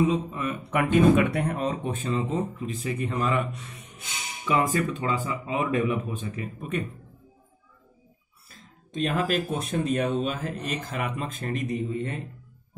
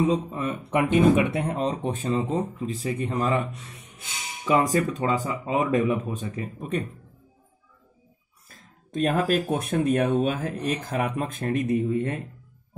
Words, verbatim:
हम लोग कंटिन्यू करते हैं और क्वेश्चनों को, जिससे कि हमारा कॉन्सेप्ट थोड़ा सा और डेवलप हो सके। ओके, तो यहाँ पे एक क्वेश्चन दिया हुआ है, एक हरात्मक श्रेणी दी हुई है